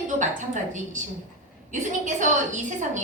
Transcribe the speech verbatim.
도 마찬가지이십니다. 예수님께서 이 세상에